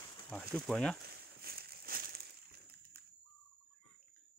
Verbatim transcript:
Wah, itu buahnya